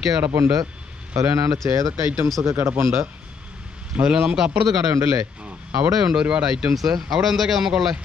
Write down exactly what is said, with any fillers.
കിടപ്പുണ്ട്, അതുപോലെ തന്നെ ചേതക്ക ഐറ്റംസ് ഒക്കെ കിടപ്പുണ്ട്. അതുപോലെ നമുക്ക് അപ്പുറത്ത് കടയുണ്ട് അല്ലേ, അവിടെ ഉണ്ട് ഒരുപാട് ഐറ്റംസ്. അവിടെ എന്തൊക്കെയാണ് നമുക്കുള്ളത്?